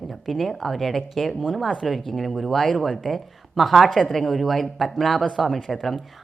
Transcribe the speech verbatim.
പിന്നെ പിന്നെ അവരിടയ്ക്ക് മൂന്ന് മാസത്തിലൊരിക്കലെങ്കിലും ഗുരുവായൂർ പോലത്തെ മഹാക്ഷേത്രങ്ങൾ, ഗുരുവായൂർ പത്മനാഭസ്വാമി ക്ഷേത്രം,